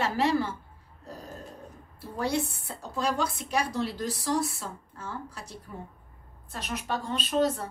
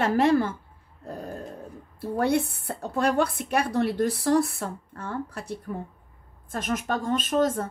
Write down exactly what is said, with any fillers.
la même. Euh, vous voyez, ça, on pourrait voir ces cartes dans les deux sens, hein, pratiquement. Ça ne change pas grand-chose.